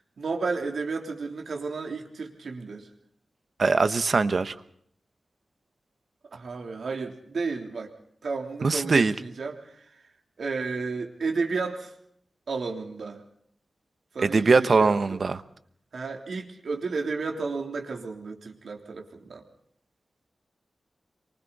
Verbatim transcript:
Nobel Edebiyat Ödülünü kazanan ilk Türk kimdir? E, Aziz Sancar. Abi hayır değil bak. Tamam bunu Nasıl kabul değil? etmeyeceğim. Ee, edebiyat alanında. Sana Edebiyat ipucu verdim. alanında. Ha, ilk ödül edebiyat alanında kazanılıyor Türkler tarafından.